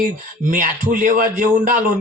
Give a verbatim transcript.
મેઠું લેવા જેવું ના લો